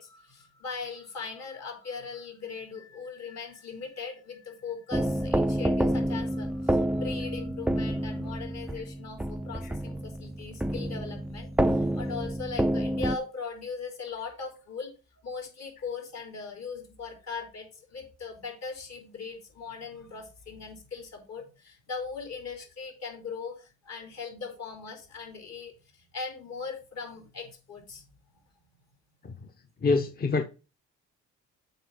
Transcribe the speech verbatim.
while finer apparel grade wool remains limited with the focus initiatives such as uh, breed improvement and modernization of uh, processing facilities, skill development, and also like uh, India produces a lot of wool, mostly coarse and uh, used for carpets. With uh, better sheep breeds, modern processing, and skill support, the wool industry can grow and help the farmers and e- earn more from exports. Yes, if I